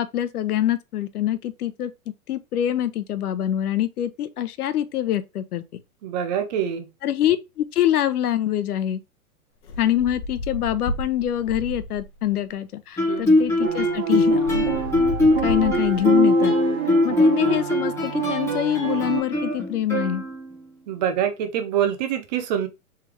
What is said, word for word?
आपल्या सगळ्यांनाच कळतं ना, की तिचं किती प्रेम आहे तिच्या बाबांवर आणि ते ती अशा रीते व्यक्त करते. बघा की. तर ही तिची लव्ह लँग्वेज आहे. आणि मग तिचे बाबा पण जेव्हा घरी येतात संध्याकाळच्या, तर ते तिच्यासाठी काही ना काही घेऊन येतात. मग तिने हे समजतं, की त्यांचंही मुलांवर किती प्रेम आहे. बघा की ती बोलतीच इतकी सुंदर